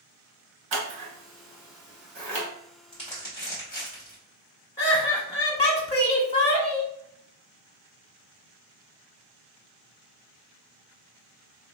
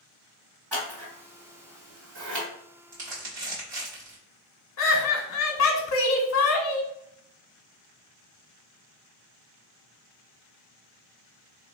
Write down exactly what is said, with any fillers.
(no speech)